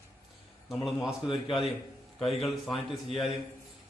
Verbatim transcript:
നമ്മൾ മാസ്ക് ധരിക്കാതെയും കൈകൾ സാനിറ്റൈസ് ചെയ്യാതെയും